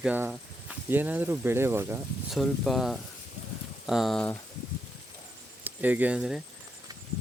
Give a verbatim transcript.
ಈಗ ಏನಾದರೂ ಬೆಳೆಯುವಾಗ ಸ್ವಲ್ಪ ಹೇಗೆ ಅಂದರೆ